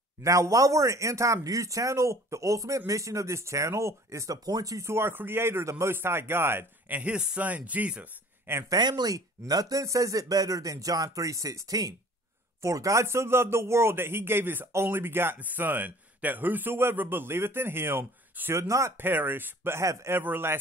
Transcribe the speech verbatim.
Now, while we're an end-time news channel, the ultimate mission of this channel is to point you to our Creator, the Most High God, and His Son, Jesus. And family, nothing says it better than John three sixteen. For God so loved the world that He gave His only begotten Son, that whosoever believeth in Him should not perish, but have everlasting life.